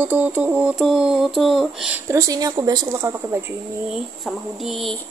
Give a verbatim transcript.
tuh tuh tuh tuh. Terus ini aku besok bakal pakai baju ini sama hoodie.